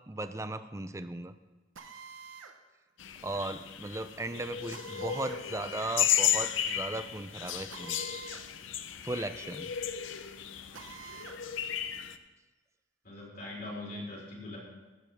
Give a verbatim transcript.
बदला मैं फ़ोन से लूँगा। और मतलब एंड में पूरी बहुत ज़्यादा बहुत ज़्यादा खून खराब है इसमें, फुल एक्शन। मतलब काइंड ऑफ मुझे इंटरेस्टिंग भी लगा।